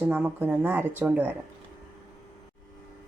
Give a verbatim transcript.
നമുക്കൊന്ന് അരച്ചുകൊണ്ട് വരാം.